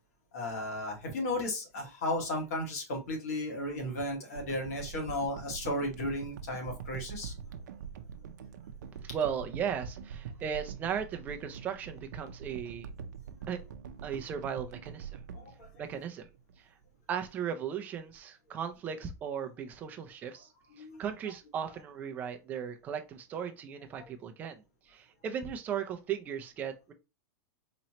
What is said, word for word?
Uh, have you noticed uh, how some countries completely reinvent uh, their national uh, story during time of crisis? Well, yes, its narrative reconstruction becomes a a, a survival mechanism. Mechanism. After revolutions, conflicts, or big social shifts, countries often rewrite their collective story to unify people again. Even historical figures get